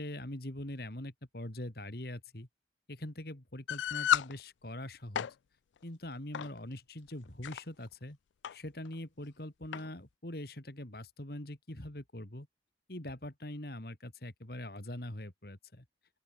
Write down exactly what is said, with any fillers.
আমি জীবনের এমন একটা পর্যায়ে দাঁড়িয়ে আছি, এখান থেকে পরিকল্পনাটা বেশ করা সহজ। কিন্তু আমি আমার অনিশ্চিত যে ভবিষ্যৎ আছে, সেটা নিয়ে পরিকল্পনা করে সেটাকে বাস্তবায়ন যে কিভাবে করব, এই ব্যাপারটাই না আমার কাছে একেবারে অজানা হয়ে পড়েছে।